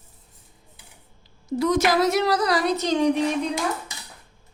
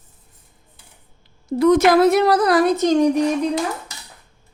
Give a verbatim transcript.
দু চামচের মতন আমি চিনি দিয়ে দিলাম।